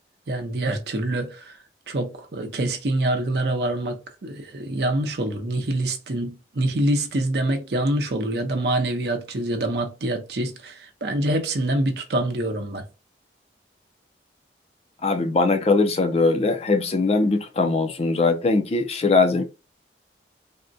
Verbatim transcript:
Yani diğer türlü çok keskin yargılara varmak e, yanlış olur. Nihilistin, nihilistiz demek yanlış olur. Ya da maneviyatçıyız ya da maddiyatçıyız. Bence hepsinden bir tutam diyorum ben. Abi bana kalırsa da öyle. Hepsinden bir tutam olsun zaten ki Şirazi